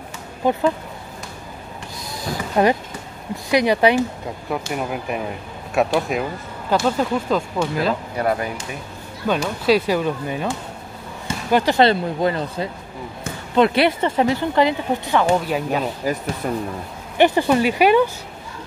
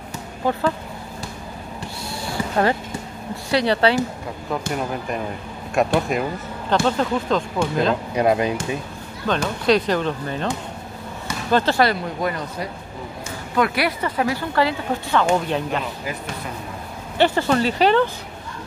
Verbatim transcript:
Porfa. A ver, enseña Time. catorce noventa y nueve. catorce euros. catorce justos, pues mira. Pero era veinte. Bueno, seis euros menos. Pero estos salen muy buenos, ¿eh? Mm. Porque estos también son calientes, pero estos agobian ya. No, no, estos son... Estos son ligeros.